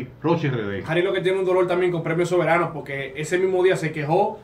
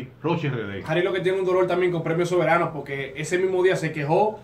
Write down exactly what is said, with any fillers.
Rochi R D. Carilo que tiene un dolor también con Premio Soberano porque ese mismo día se quejó